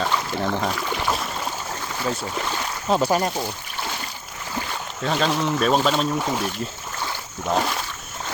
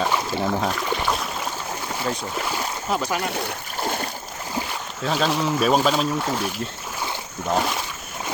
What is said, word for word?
tingnan mo ha. Guys oh. Ah, basa na ako oh. Kaya hanggang bewang ba naman yung tubig. Diba?